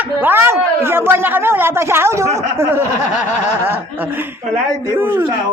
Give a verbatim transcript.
Wow! Isang buwan na kami, wala pa sahod, oh. Wala, hindi mo sahod.